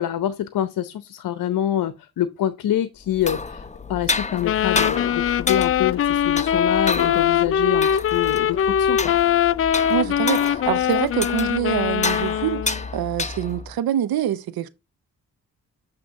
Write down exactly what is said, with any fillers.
Voilà, avoir cette conversation, ce sera vraiment, heu, le point clé qui, heu, par la suite permettra de de trouver un peu ces solutions-là et d'envisager un petit peu, heu, d'autres options, quoi. Ouais, tout à fait. Alors c'est vrai que combiner, heu, les deux villes, heu, c'est une très bonne idée et c'est quelque ch